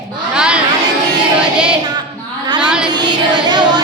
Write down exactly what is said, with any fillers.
நாலஞ்சு இருபது நாலஞ்சு இருபது